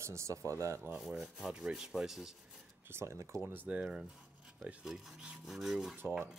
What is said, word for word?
and stuff like that, like where hard to reach places, just like in the corners there, and basically just real tight.